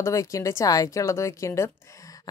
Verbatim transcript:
അത് വെക്കുന്നുണ്ട്, ചായക്കുള്ളത് വെക്കുന്നുണ്ട്.